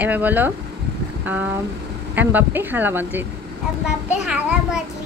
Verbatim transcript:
এবার বলো এমবাপ্পে হালা মাদ্রিদ। এমবাপ্পে হালা মাদ্রিদ।